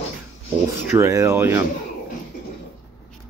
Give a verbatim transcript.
Australian.